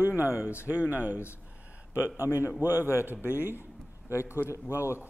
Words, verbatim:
Who knows? Who knows? But, I mean, were there to be, they could well